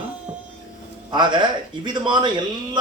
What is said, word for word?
ஆக இவ்விதமான எல்லா